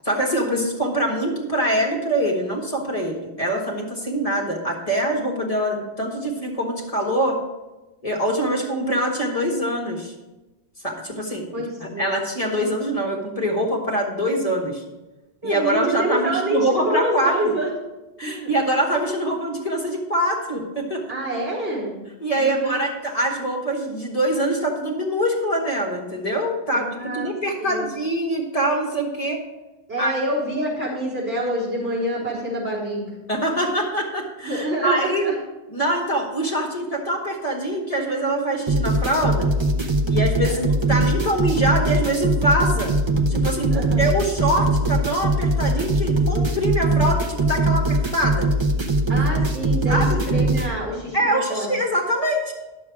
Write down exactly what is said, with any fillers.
Só que assim, eu preciso comprar muito pra ela e pra ele, não só pra ele. Ela também tá sem nada. Até as roupas dela, tanto de frio como de calor, eu- a última vez que eu comprei ela tinha dois anos. Sabe? Tipo assim, Pois é. ela tinha dois anos, não. Eu comprei roupa pra dois anos. E É, agora nem ela já tá direito, ela vestindo nem roupa pra chegou nos dois quatro. anos. E agora ela tá vestindo roupa de criança de quatro. Ah, é? E aí agora as roupas de dois anos tá tudo minúscula nela, entendeu? Tá tipo, tudo Ah, sim. apertadinho e tal, não sei o quê. É, eu vi a camisa dela hoje de manhã aparecendo a barriga. Aí, não, então, o shortinho fica tão apertadinho que às vezes ela faz xixi na fralda e às vezes não tá nem tão mijado e às vezes vaza. Tipo assim, porque o Aham. short tá tão apertadinho que ele comprime a fralda, tipo, dá aquela apertada. Ah, sim, daí Sabe? espreme a- o xixi É pra o xixi, fora. exatamente.